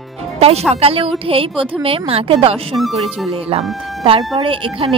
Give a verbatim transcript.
তাই সকালে উঠেই প্রথমে মাকে দর্শন করে চলে এলাম। তারপরে এখানে